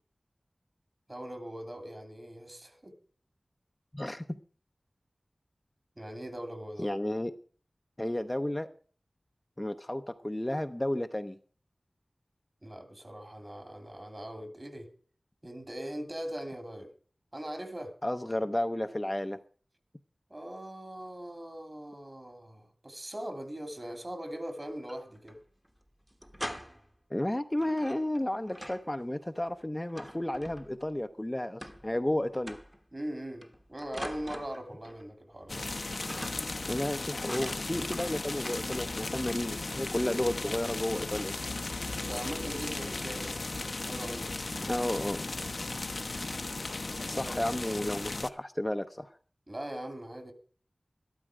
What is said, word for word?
دولة جوه دولة يعني ايه يا اسطى؟ يعني ايه دولة جوه دولة؟ يعني هي دولة متحوطة كلها بدولة تانية. لا بصراحة انا انا انا اوت ايه دي؟ انت ايه انت إيه تانية طيب؟ انا عارفها. أصغر دولة في العالم. اه بس صعبة دي اصلا، يعني صعبة اجيبها فاهم لوحدي كده. ما ما لو عندك شوية معلومات هتعرف إن هي مقفول عليها بإيطاليا كلها، أصلا هي جوه إيطاليا. امم انا اول مرة اعرف والله منك الحوار ده. لا في حروب، في في دولة تانية جوه إيطاليا اسمها مارينا، هي كلها دول صغيرة جوه إيطاليا. ده عامة دي انت بتتكلم. انا اقول لك. اه اه. صح يا عم، ولو مش صح هحسبها لك صح. لا يا عم عادي.